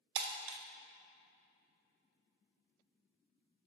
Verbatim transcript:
(no speech)